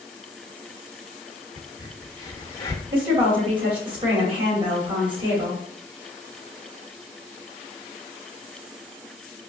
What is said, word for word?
Mister Balderby touched the spring of a handbell upon his table.